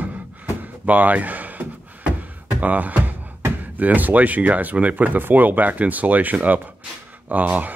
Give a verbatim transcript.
by uh, the insulation guys when they put the foil backed insulation up uh,